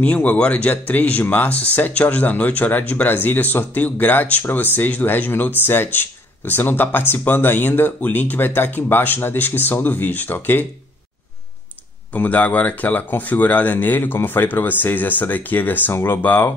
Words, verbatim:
Domingo agora, dia três de março, sete horas da noite, horário de Brasília, sorteio grátis para vocês do Redmi Note sete. Se você não está participando ainda, o link vai estar aqui embaixo na descrição do vídeo, tá ok? Vamos dar agora aquela configurada nele. Como eu falei para vocês, essa daqui é a versão global.